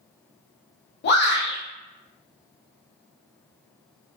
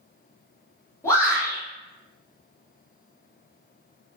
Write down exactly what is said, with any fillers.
Why?